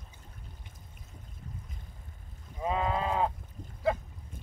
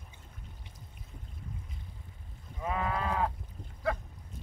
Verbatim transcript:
아, 자,